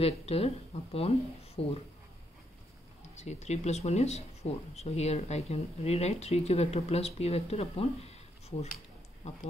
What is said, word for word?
vector upon four. See, three plus one is four. So here I can rewrite three q vector plus p vector upon four upon